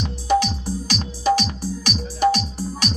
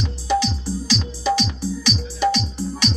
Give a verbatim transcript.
(no speech)